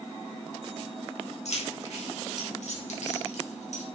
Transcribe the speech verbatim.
(no speech)